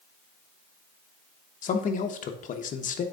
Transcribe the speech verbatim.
Something else took place instead.